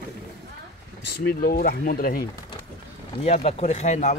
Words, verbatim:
Bismillahirrahmanirrahim. Niyaad baa kori khayna